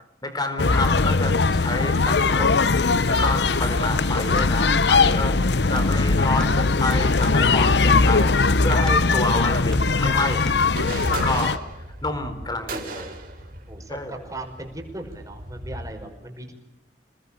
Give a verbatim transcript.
ในการทำก็จะใช้ใช้โค้ดแล้วก็ปริมาณไฟด้วยนะไฟก็จะไม่ร้อนเกินไปจะไม่อ่อนเกินไปเพื่อให้ตัววาซาบิไม่ไหม้แล้วก็นุ่มกำลังดีเลยโอ้โหกับความเป็นญี่ปุ่นเลยเนาะมันมีอะไรแบบมันมี